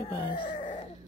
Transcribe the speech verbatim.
बस।